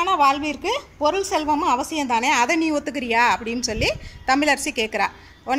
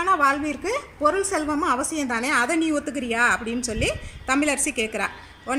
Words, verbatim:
வாழ்விற்கு பொருள் செல்வமும் அவசியம் தானே, அதை நீ ஒத்துக்கிறியா அப்படின்னு சொல்லி தமிழரசி கேட்குறா.